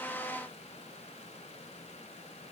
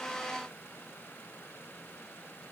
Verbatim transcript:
(no speech)